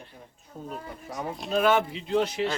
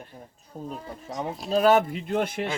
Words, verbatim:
দেখেন সুন্দর কাজ। আপনারা ভিডিও শেষ